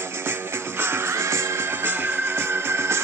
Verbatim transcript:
(no speech)